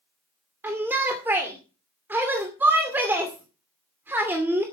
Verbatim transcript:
I'm not afraid. I was born for this. I am